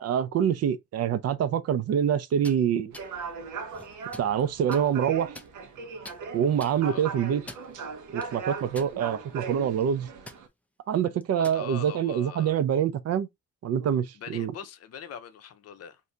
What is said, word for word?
آه كل شيء يعني، كنت حتى افكر في ان انا اشتري بتاع نص جنيه وهو مروح، واقوم عامله كده في البيت، مش محتاج مكرونه، آه، محتاج مكرونه ولا رز. عندك فكره ازاي اه تعمل، ازاي حد اه يعمل بانيه انت فاهم، ولا انت مش بني، بص البني بعمله الحمد لله.